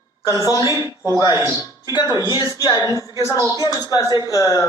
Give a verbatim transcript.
कंफर्मली होगा ही, ठीक है। तो ये इसकी आइडेंटिफिकेशन होती है। इसका से